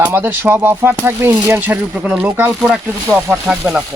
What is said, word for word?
আমাদের সব অফার থাকবে ইন্ডিয়ান শাড়ির উপরে, কোনো লোকাল প্রোডাক্টের উপরে অফার থাকবে না।